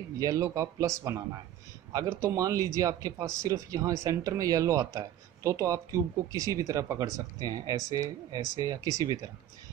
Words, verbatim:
Yellow का plus बनाना है। अगर तो मान लीजिए आपके पास सिर्फ यहाँ सेंटर में येलो आता है तो तो आप क्यूब को किसी भी तरह पकड़ सकते हैं, ऐसे ऐसे या किसी भी तरह।